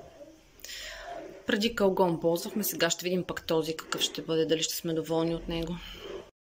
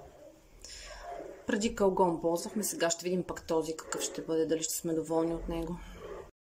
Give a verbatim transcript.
Преди калгон ползвахме, сега ще видим пък този какъв ще бъде, дали ще сме доволни от него.